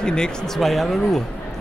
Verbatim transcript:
Die nächsten zwei Jahre Ruhe.